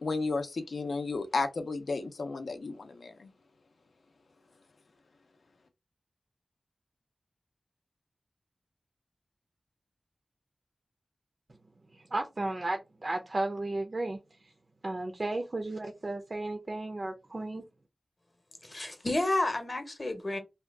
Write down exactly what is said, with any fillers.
when you are seeking or you're actively dating someone that you want to marry? Awesome. I, I totally agree. Um, Jay, would you like to say anything, or Queen? Yeah, I'm actually agreeing